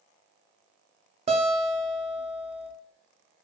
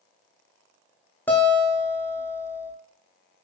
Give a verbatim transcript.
(no speech)